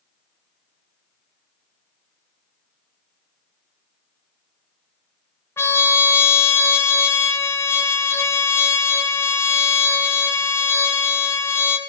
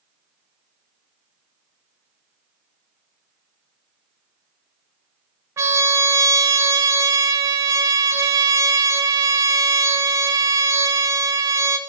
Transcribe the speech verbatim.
(no speech)